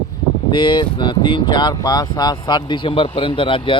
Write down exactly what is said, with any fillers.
ते तीन चार पाच सहा सात डिसेंबरपर्यंत राज्यात